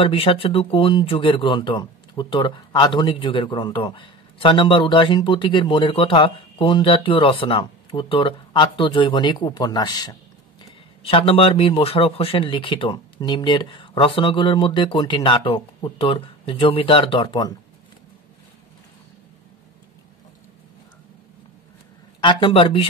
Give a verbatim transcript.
বিষাদ সেতু কোন যুগের গ্রন্থ? উত্তর আধুনিক যুগের গ্রন্থ। চার নম্বর উদাসীন প্রতীকের মনের কথা কোন জাতীয় রচনা? উত্তর আত্মজৈবনিক উপন্যাস। সাত নম্বর মীর মোশাররফ হোসেন লিখিত নিম্নের রচনাগুলোর মধ্যে কোনটি নাটক? উত্তর জমিদার দর্পণ। আট নম্বর